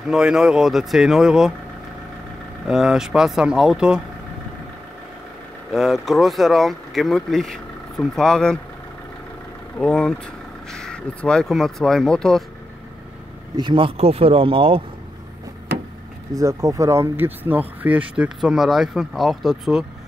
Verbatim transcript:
neun Euro oder zehn Euro. Äh, Spaß am Auto. Äh, großer Raum, gemütlich zum Fahren. Und zwei Komma zwei Motor. Ich mache Kofferraum auf. Dieser Kofferraum gibt es noch vier Stück Sommerreifen auch dazu.